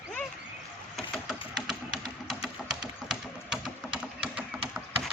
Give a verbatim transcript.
(no speech)